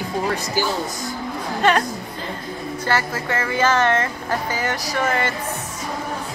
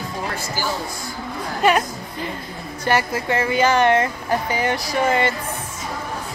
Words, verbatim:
Four Skittles. Jack, look where we are. A pair of shorts.